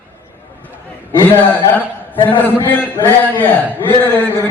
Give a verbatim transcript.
இந்த சென்ற சுற்றில் விளையாடிய வீரர்களுக்கு